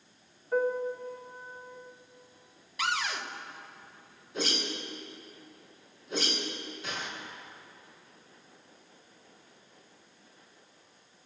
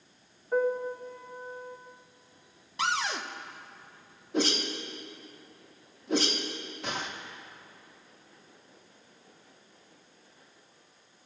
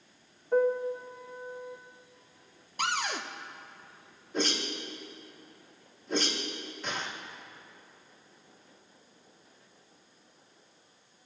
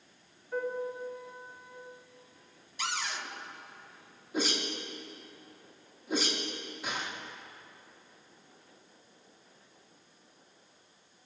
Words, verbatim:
(no speech)